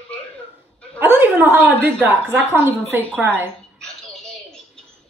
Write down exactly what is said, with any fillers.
I don't even know how I did that because I can't even fake cry.